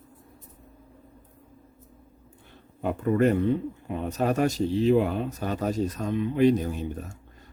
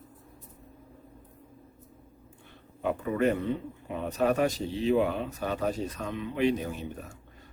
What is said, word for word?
아, 프로그램 사 다시 이와 사 다시 삼의 내용입니다.